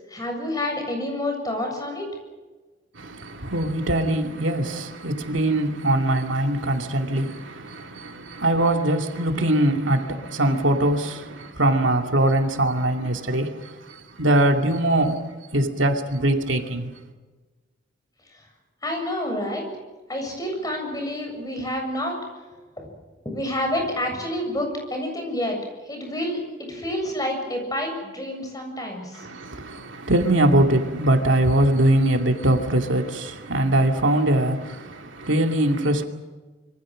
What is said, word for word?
Have you had any more thoughts on it? Oh, Italy, yes, it's been on my mind constantly. I was just looking at some photos from uh, Florence online yesterday. The Duomo is just breathtaking. I know, right? I still can't believe we have not we haven't actually booked anything yet. It will it feels like a pipe dream sometimes. Tell me about it, but I was doing a bit of research and I found a really interesting